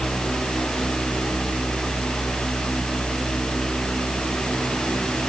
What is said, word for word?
(no speech)